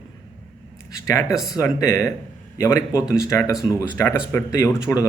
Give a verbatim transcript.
Status అంటే ఎవరికి పోతుంది స్టేటస్? నువ్వు స్టేటస్ పెడితే ఎవరు చూడగలరు?